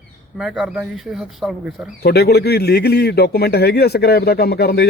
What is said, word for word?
मैं करदा जी छे सत्त साल हो गए सर। ਤੁਹਾਡੇ ਕੋਲ ਕੋਈ ਲੀਗਲੀ ਡਾਕੂਮੈਂਟ ਹੈਗੇ ਆ ਸਕ੍ਰੈਪ ਦਾ ਕੰਮ ਕਰਨ ਦੇ?